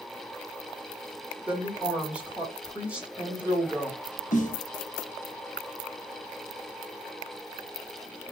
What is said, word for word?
Then the arms caught Priest and Drilgo.